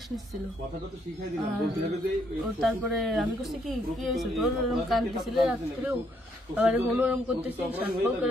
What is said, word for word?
নিচ্ছিল। তারপরে আমি করছি কি কি হয়েছে তোর কান দিছিলে রাত্রেও, আবার ওরকম করতেছি